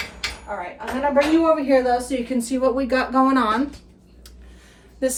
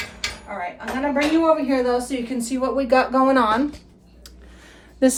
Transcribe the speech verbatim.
All right, I'm gonna bring you over here though so you can see what we got going on. This